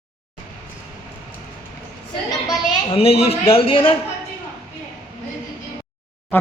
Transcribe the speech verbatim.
हमने यीस्ट डाल दिया ना।